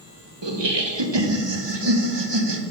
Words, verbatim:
(no speech)